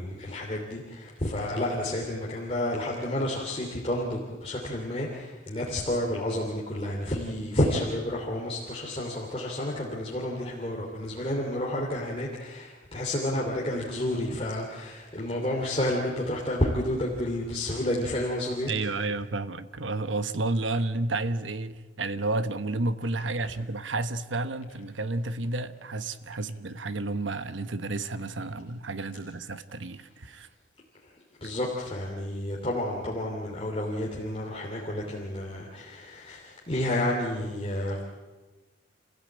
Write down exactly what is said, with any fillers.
الحاجات دي. فلا انا سايب المكان ده لحد ما انا شخصيتي تنضج بشكل ما انها تستوعب العظمه دي كلها. يعني في في شباب راحوا هم ستاشر سنه سبعتاشر سنه كان بالنسبه لهم دي حجاره، بالنسبه لي لما اروح ارجع هناك تحس ان انا هبقى راجع لجذوري. فالموضوع مش سهل ان انت تروح تقابل جدودك بالسهوله دي. فاهم قصدي؟ ايوه ايوه فاهمك. واصلا اللي هو اللي انت عايز ايه يعني، اللي هو تبقى ملم بكل حاجه عشان تبقى حاسس فعلا في المكان اللي انت فيه ده، حاسس حاسس بالحاجه اللي هم اللي انت دارسها مثلا، او الحاجه اللي انت درستها في التاريخ. بالظبط. يعني طبعا طبعا من اولوياتي ان انا اروح هناك، ولكن آه، ليها يعني آه،